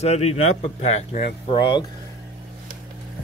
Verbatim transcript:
Setting up a Pac-Man frog.